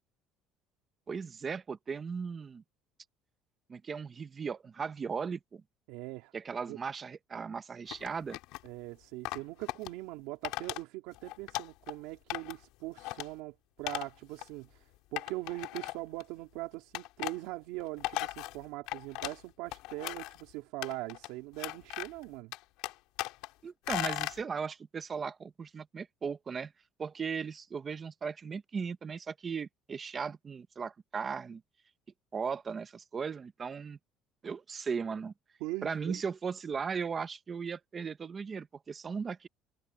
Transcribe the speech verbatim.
Pois é, pô, tem um. Como é que é? Um, rivio, um ravioli, pô. É. Que é aquelas massa, a massa recheada. É, sei, eu nunca comi, mano. Bota até, eu fico até pensando como é que eles porcionam pra, tipo assim. Porque eu vejo o pessoal bota no prato assim, três ravioli, tipo assim, formatozinho, parece um pastel, e tipo assim, eu falar, ah, isso aí não deve encher não, mano. Então, mas sei lá, eu acho que o pessoal lá costuma comer pouco, né? Porque eles, eu vejo uns pratinhos bem pequenininhos também, só que recheado com, sei lá, com carne, ricota, né, essas coisas. Então, eu não sei, mano. Pra mim, se eu fosse lá, eu acho que eu ia perder todo o meu dinheiro, porque são um daqueles